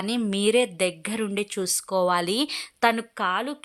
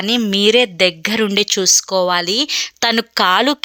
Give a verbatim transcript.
అని మీరే దగ్గరుండి చూసుకోవాలి. తను కాలు